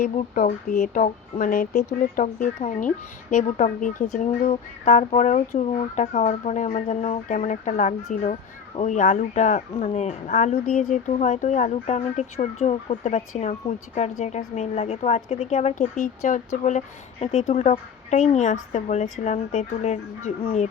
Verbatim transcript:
লেবুর টক দিয়ে, টক মানে তেঁতুলের টক দিয়ে খাইনি, লেবুর টক দিয়ে খেয়েছি। কিন্তু তারপরেও চুরমুরটা খাওয়ার পরে আমার যেন কেমন একটা লাগছিল। ওই আলুটা মানে আলু দিয়ে যেহেতু হয়, তো ওই আলুটা আমি ঠিক সহ্য করতে পারছি না, ফুচকার যে একটা স্মেল লাগে। তো আজকে থেকে আবার খেতে ইচ্ছা হচ্ছে বলে তেঁতুল টকটাই নিয়ে আসতে বলেছিলাম, তেঁতুলের